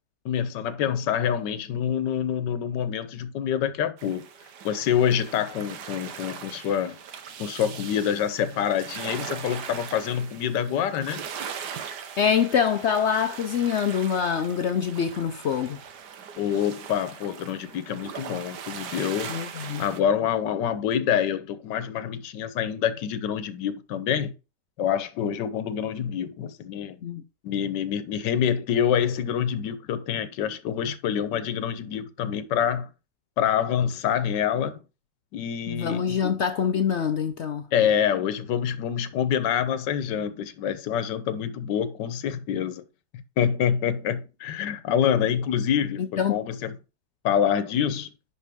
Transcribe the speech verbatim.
Começando a pensar realmente no no no no no momento de comer daqui a pouco. Você hoje tá com com com com sua com sua comida já separadinha aí, você falou que estava fazendo comida agora, né? É, então, tá lá cozinhando uma um grão de bico no fogo. Opa, pô, grão de bico é muito bom, tu me deu Uhum. agora uma uma uma boa ideia, eu tô com umas marmitinhas ainda aqui de grão de bico também, eu acho que hoje eu vou no grão de bico, você me Hum. me me me me remeteu a esse grão de bico que eu tenho aqui, eu acho que eu vou escolher uma de grão de bico também pra pra avançar nela, e Vamos e jantar combinando, então. É, hoje vamos vamos combinar nossas jantas, que vai ser uma janta muito boa, com certeza. Alana, inclusive, foi bom Então você falar disso,